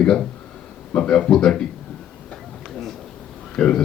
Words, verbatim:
ಈಗ ಮತ್ತೆ ಅಪ್ಪು ತಟ್ಟಿ